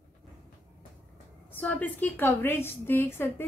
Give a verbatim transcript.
सो so, आप इसकी coverage देख सकते हैं।